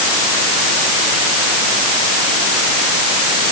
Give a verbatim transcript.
(no speech)